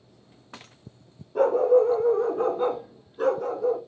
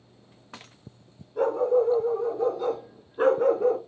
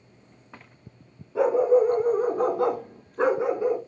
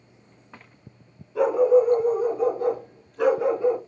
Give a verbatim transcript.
(no speech)